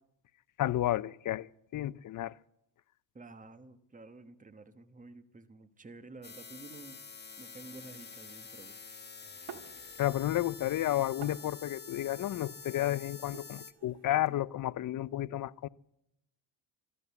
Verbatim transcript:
saludables que hay, sí, entrenar. Claro, claro, entrenar es un hobby pues muy chévere, la verdad, pues yo no, no tengo así casi, pero Pero, pero no le gustaría, o algún deporte que tú digas, no, me gustaría de vez en cuando como que jugarlo, como aprender un poquito más, como,